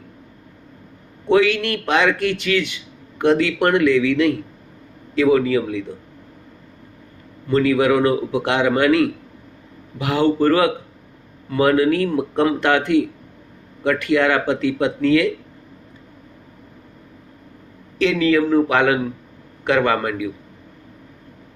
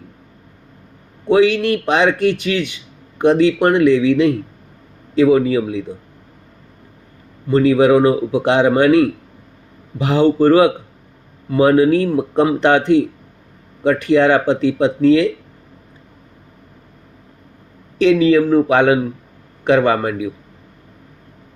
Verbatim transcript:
કોઈની પારકી ચીજ કદી પણ લેવી નહીં એવો નિયમ લીધો. મુનિવરોનો ઉપકાર માની ભાવપૂર્વક મનની મક્કમતાથી કઠિયારા પતિ પત્નીએ એ નિયમનું પાલન કરવા માંડ્યું.